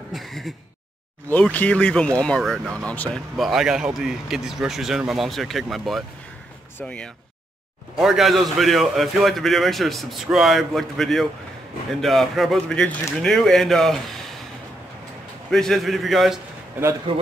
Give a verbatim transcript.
Low-key leaving Walmart right now, know what I'm saying? But I gotta help you get these groceries in or my mom's gonna kick my butt. So yeah. Alright guys, that was the video. Uh, if you liked the video, make sure to subscribe, like the video, and uh, put on post notifications if you're new, and uh, finish this video for you guys, and not to put away